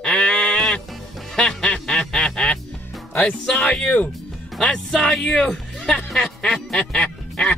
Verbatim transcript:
Ah! I saw you! I saw you!